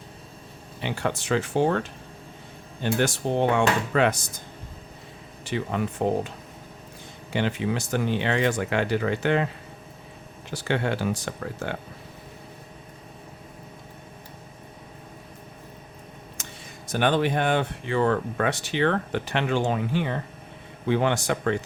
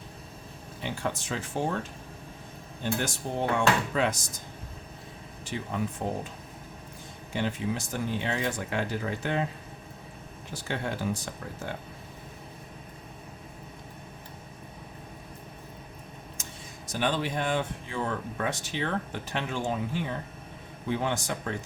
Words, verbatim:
and cut straight forward, and this will allow the breast to unfold. Again, if you missed any areas like I did right there, just go ahead and separate that. So now that we have your breast here, the tenderloin here, we want to separate